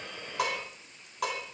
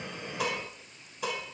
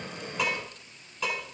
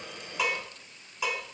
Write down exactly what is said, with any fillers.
(no speech)